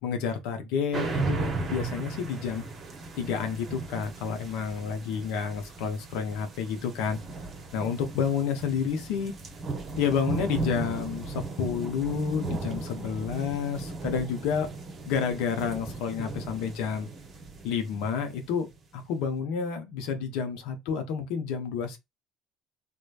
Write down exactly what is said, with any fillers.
Mengejar target, biasanya sih di jam tigaan gitu, Kak, kalau emang lagi nggak nge-scroll-scrolling H P gitu kan. Nah, untuk bangunnya sendiri sih, ya bangunnya di jam sepuluh, di jam sebelas, kadang juga gara-gara nge-scrolling H P sampai jam lima, itu aku bangunnya bisa di jam satu atau mungkin jam dua